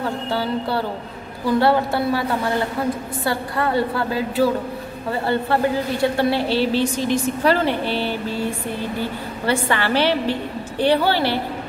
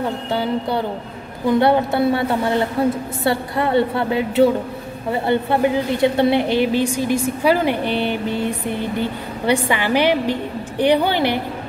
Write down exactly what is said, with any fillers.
પુનરાવર્તન કરો. પુનરાવર્તનમાં તમારે લખવાનું સરખા અલ્ફાબેટ જોડો. હવે અલ્ફાબેટ ટીચર તમને એ બી સી ડી શીખવાડ્યું ને, એ બી સી ડી. હવે સામે બી એ હોય ને